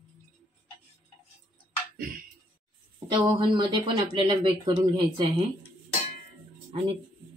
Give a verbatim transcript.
आता ओव्हनमध्ये पण आपल्याला बेक करून घ्यायचं आहे आणि